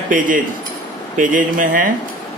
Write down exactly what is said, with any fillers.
pages pages में है